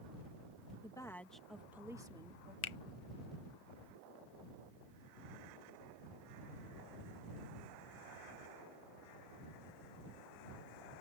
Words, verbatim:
The badge of policeman.